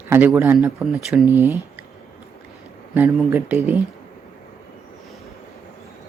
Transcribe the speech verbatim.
అది కూడా అన్నపూర్ణ చున్నీయే, నడుము గట్టేది.